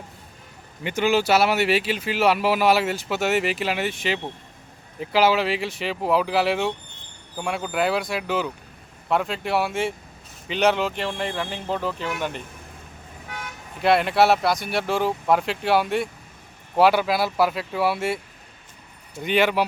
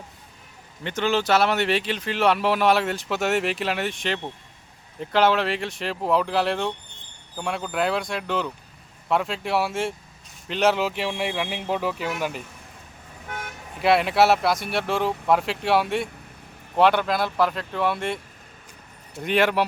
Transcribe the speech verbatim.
మిత్రులు చాలామంది వెహికల్ ఫీల్డ్లో అనుభవం ఉన్న వాళ్ళకి తెలిసిపోతుంది వెహికల్ అనేది షేపు. ఎక్కడ కూడా వెహికల్ షేపు అవుట్ కాలేదు. ఇక మనకు డ్రైవర్ సైడ్ డోరు పర్ఫెక్ట్గా ఉంది, పిల్లర్లు ఓకే ఉన్నాయి, రన్నింగ్ బోర్డు ఓకే ఉందండి. ఇక వెనకాల ప్యాసింజర్ డోరు పర్ఫెక్ట్గా ఉంది, క్వార్టర్ ప్యానల్ పర్ఫెక్ట్గా ఉంది, రియర్ బంపర్